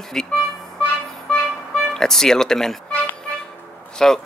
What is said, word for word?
the, that's the allotment. So